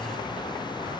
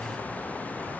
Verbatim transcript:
(no speech)